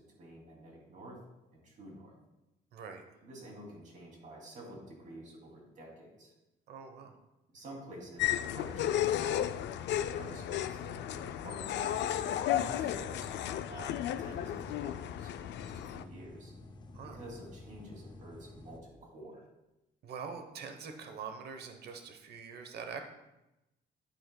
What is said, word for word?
between magnetic north and true north. Right. This angle can change by several degrees over decades. Oh, wow. Some places... years because of changes in Earth's molten core. Well, tens of kilometers in just a few years, that act